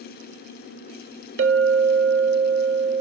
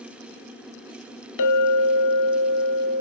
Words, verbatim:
(no speech)